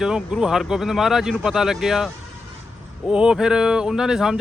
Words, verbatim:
ਜਦੋਂ ਗੁਰੂ ਹਰਗੋਬਿੰਦ ਮਹਾਰਾਜ ਜੀ ਨੂੰ ਪਤਾ ਲੱਗਿਆ, ਉਹ ਫਿਰ ਉਹਨਾਂ ਨੇ ਸਮਝ